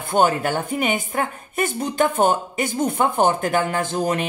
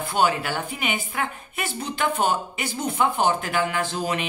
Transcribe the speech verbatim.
fuori dalla finestra e, sbutta fo- e sbuffa forte dal nasone.